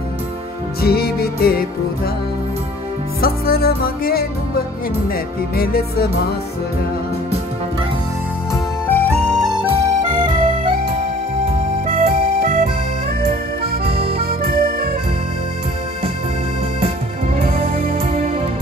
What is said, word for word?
ජීවිතේ පුරා සසර මගේ නුඹ එන්නේ නැති මෙලෙස මා සොයා